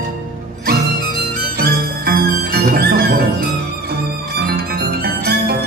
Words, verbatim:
(no speech)